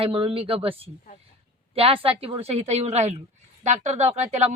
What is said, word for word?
म्हणून मी ग बसीन त्यासाठी म्हणून इथं येऊन राहिलो. डॉक्टर दवाखान्यात त्याला